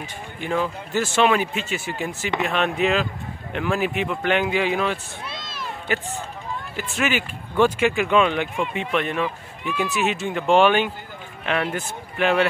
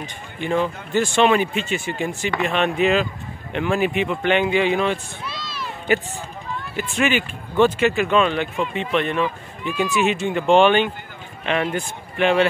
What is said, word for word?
You know, there's so many pitches you can see behind there, and many people playing there. You know, it's it's it's really good cricket ground, like for people. You know, you can see he doing the bowling, and this player will